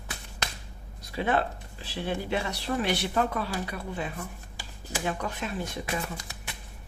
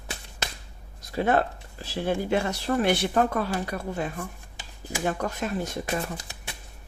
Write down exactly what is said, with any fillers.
Parce que là, j'ai la libération, mais j'ai pas encore un cœur ouvert. Hein. Il est encore fermé ce cœur. Hein.